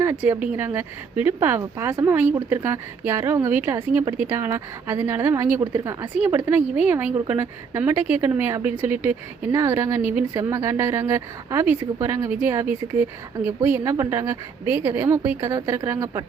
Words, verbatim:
ஆச்சு அப்படிங்கிறாங்க. விடுப்பா, பாசமாக வாங்கி கொடுத்துருக்கான், யாரோ அவங்க வீட்டில் அசிங்கப்படுத்திட்டாங்களாம், அதனால தான் வாங்கி கொடுத்துருக்கான். அசிங்கப்படுத்தினா இவன் ஏன் வாங்கி கொடுக்கணும், நம்மகிட்ட கேட்கணுமே அப்படின்னு சொல்லிட்டு என்ன ஆகுறாங்க, நிவின் செம்ம காண்டாகிறாங்க. ஆஃபீஸுக்கு போகிறாங்க, விஜய் ஆஃபீஸுக்கு. அங்கே போய் என்ன பண்ணுறாங்க, வேக வேகமாக போய் கதவை திறக்கிறாங்க. பட்